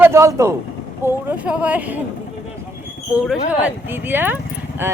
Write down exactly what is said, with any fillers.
জল তো পৌরসভার পৌরসভার দিদিরা